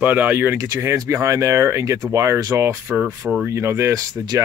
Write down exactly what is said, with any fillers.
But uh, you're going to get your hands behind there and get the wires off for, for you know, this, the jack.